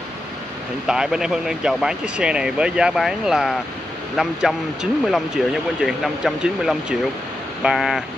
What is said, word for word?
Hiện tại bên em Hưng đang chào bán chiếc xe này với giá bán là năm trăm chín mươi lăm triệu nha quý anh chị, năm trăm chín mươi lăm triệu. Và